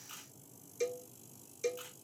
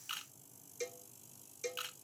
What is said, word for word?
(no speech)